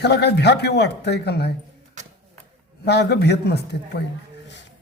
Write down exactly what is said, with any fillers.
ह्याला काय भ्या फिव वाटतंय का नाही? नाग भेत नसते पहिले.